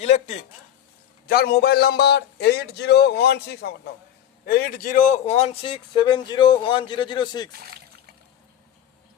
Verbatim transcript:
Electric, যার mobile number eight zero one six আমার নাম eight zero one six seven zero one zero zero six.